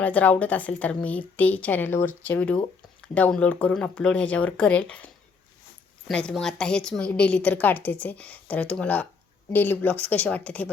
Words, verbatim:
मला जर आवडत असेल तर मी ते चॅनलवरचे व्हिडिओ डाउनलोड करून अपलोड ह्याच्यावर करेल. नाहीतर मग आता हेच मी डेली तर काढतेच आहे. तर तुम्हाला डेली ब्लॉग्स कसे वाटतात हे